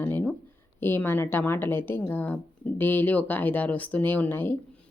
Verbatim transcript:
నేను ఈ మన టమాటాలు అయితే ఇంకా డైలీ ఒక ఐదారు వస్తూనే ఉన్నాయి.